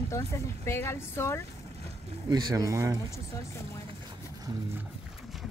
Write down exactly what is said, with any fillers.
Entonces les pega el sol y, y se muere. Mucho sol se muere. Mm.